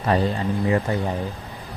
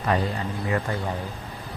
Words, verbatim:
आहे आणि मिळतही आहे.